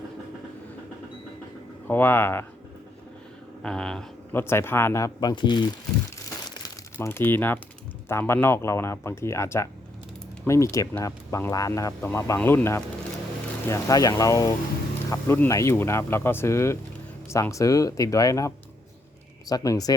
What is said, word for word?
เพราะว่ารถสายพานนะครับบางทีบางทีนะครับตามบ้านนอกเรานะครับบางทีอาจจะไม่มีเก็บนะครับบางร้านนะครับต่อมาบางรุ่นนะครับอย่างถ้าอย่างเราขับรุ่นไหนอยู่นะครับเราก็ซื้อสั่งซื้อติดไว้นะครับสักหนึ่งเส้น